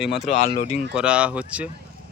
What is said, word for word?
এইমাত্র আনলোডিং করা হচ্ছে।